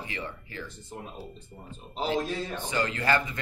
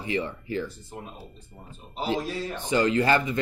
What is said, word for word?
here, here. It's the one that, oh, it's the one that's, oh, yeah, yeah. Okay. So you have the